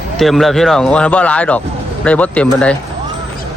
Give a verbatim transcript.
เต็มแล้วพี่น้องว่าบ่หลายดอกได้บ่เต็มปานใด